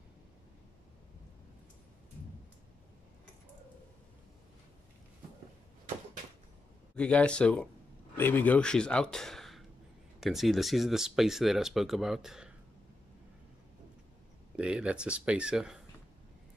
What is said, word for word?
Okay guys, so there we go, she's out. You can see this is the spacer that I spoke about. There, that's the spacer.